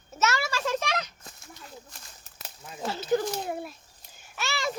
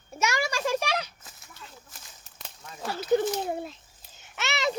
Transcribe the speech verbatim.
जाऊ ना पासर चला मागे सुरू लागलाय ए